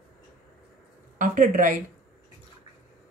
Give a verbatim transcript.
After dried,